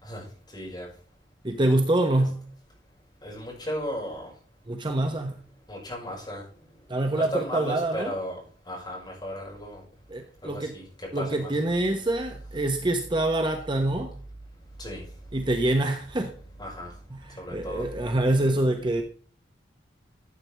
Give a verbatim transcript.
Sí, ya. ¿Y te gustó o no? Es mucho... Mucha masa. Mucha masa. A lo mejor no la torta ahogada, ¿no? Pero, ajá, mejor algo, eh, algo lo que, así. Que lo que más. Tiene esa es que está barata, ¿no? Sí. Y te llena. Ajá, sobre todo. Eh, ajá, es eso de que